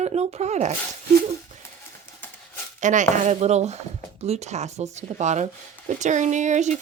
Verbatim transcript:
no product. And I added little blue tassels to the bottom. But during New Year's, you